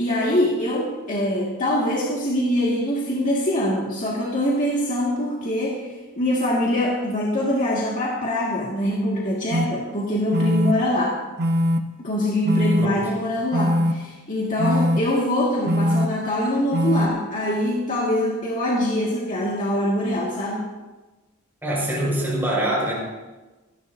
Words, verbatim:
E aí eu, eh, talvez conseguiria ir no fim desse ano, só que eu tô repensando porque minha família vai toda viajar pra Praga, na República Tcheca, porque meu primo mora lá. Conseguiu um emprego lá e tá morando lá. Então eu vou também passar o Natal e o Ano Novo lá. Aí talvez eu adie essa viagem da Aurora Boreal, sabe? É, sendo, sendo barato, né?